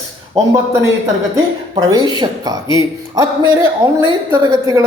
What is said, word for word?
ಒಂಬತ್ತನೇ ತರಗತಿ ಪ್ರವೇಶಕ್ಕಾಗಿ. ಆದಮೇಲೆ ಆನ್ಲೈನ್ ತರಗತಿಗಳ